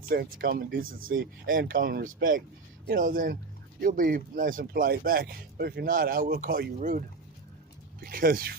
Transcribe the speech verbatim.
sense, common decency, and common respect, you know, then you'll be nice and polite back. But if you're not, I will call you rude because you're